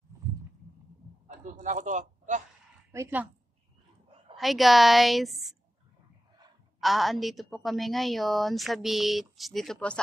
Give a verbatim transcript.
Andun na ako to. Ah. Wait lang. Hi guys. Ah, andito po kami ngayon sa beach. Dito po sa